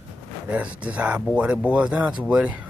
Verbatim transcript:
That's just how boy, it boils down to, buddy.